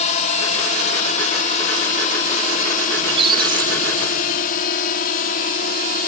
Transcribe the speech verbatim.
(no speech)